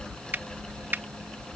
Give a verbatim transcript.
(no speech)